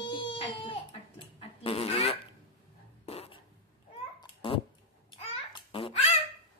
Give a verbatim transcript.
అట్లా అట్లా అట్లా